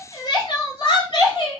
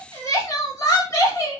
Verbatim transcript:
They don't love me.